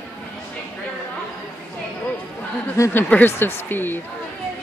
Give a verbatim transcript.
Burst of speed.